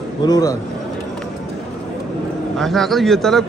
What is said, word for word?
Bo'laveradi. Mana shunaqa qilib ertalab